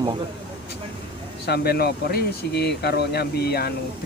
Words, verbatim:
Sampai nopori siki karo nyambi anu